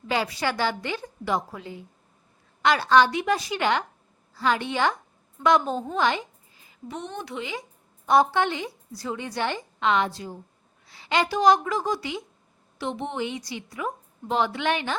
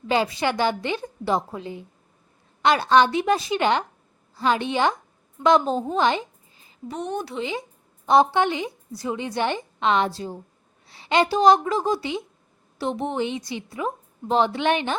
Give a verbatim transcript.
ব্যবসাদারদের দখলে, আর আদিবাসীরা হাড়িয়া বা মহুয়ায় বুঁদ হয়ে অকালে ঝরে যায় আজও। এত অগ্রগতি, তবু এই চিত্র বদলায় না